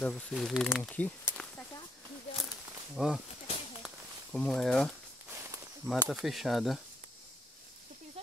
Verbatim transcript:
Pra vocês verem aqui. Ó, como é, ó. Mata fechada.